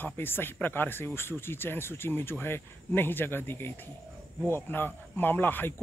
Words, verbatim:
वहाँ पे सही प्रकार से उस सूची चयन सूची में जो है नहीं जगह दी गई थी। वो अपना मामला हाईकोर्ट